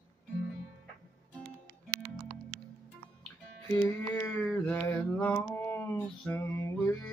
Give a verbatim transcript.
Hear that lonesome wind.